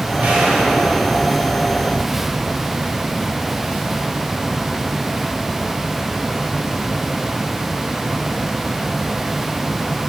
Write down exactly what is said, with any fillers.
(no speech)